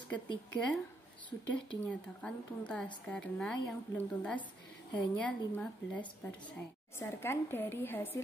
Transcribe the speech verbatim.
ketiga sudah dinyatakan tuntas karena yang belum tuntas hanya lima belas persen. Berdasarkan dari hasil